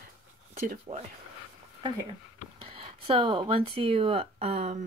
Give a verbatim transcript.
to the floor. Okay, so once you um